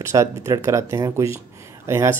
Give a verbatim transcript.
प्रसाद वितरण कराते हैं। कुछ यहाँ से